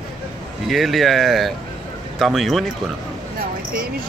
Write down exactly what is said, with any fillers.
E ele é tamanho único, não? Não, é T M G.